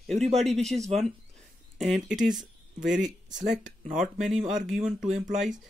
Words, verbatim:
Everybody wishes one, and it is very select. Not many are given to employees.